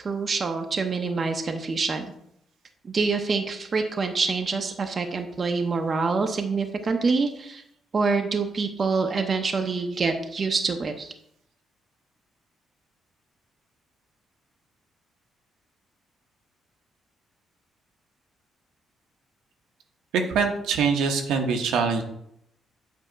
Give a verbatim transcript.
crucial to minimize confusion. Do you think frequent changes affect employee morale significantly, or do people eventually get used to it? Frequent changes can be challenging